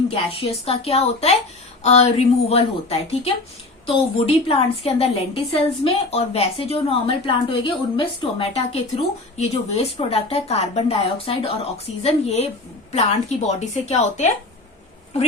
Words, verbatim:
Gaseous का क्या होता है, रिमूवल होता है, ठीक है। तो वुडी प्लांट्स के अंदर लेंटिसेल्स में, और वैसे जो नॉर्मल प्लांट होंगे उनमें स्टोमेटा के थ्रू ये जो वेस्ट प्रोडक्ट है कार्बन डाइऑक्साइड और ऑक्सीजन, ये प्लांट की बॉडी से क्या होते हैं,